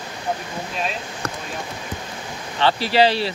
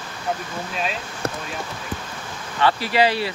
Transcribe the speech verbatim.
अभी घूमने आए और यहाँ पर देखा। आपकी क्या है ये?